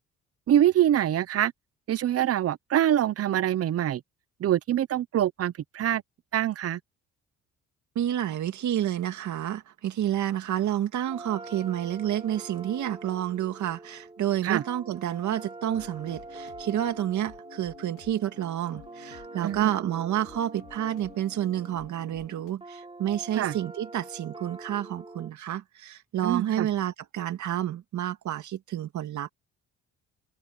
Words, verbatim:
มีวิธีไหนอะคะที่ช่วยให้เราอะกล้าลองทำอะไรใหม่ๆโดยที่ไม่ต้องกลัวความผิดพลาดบ้างคะมีหลายวิธีเลยนะคะวิธีแรกนะคะลองตั้งขอบเขตใหม่เล็กๆในสิ่งที่อยากลองดูค่ะโดยไม่ต้องค่ะกดดันว่าจะต้องสำเร็จคิดว่าตรงเนี้ยคือพื้นที่ทดลองแล้วก็อือฮึมองว่าข้อผิดพลาดเนี่ยเป็นส่วนหนึ่งของการเรียนรู้ไม่ใช่ค่ะสิ่งที่ตัดสินคุณค่าของคุณนะคะลองให้อืมค่ะ เวลากับการทำมากกว่าคิดถึงผลลัพธ์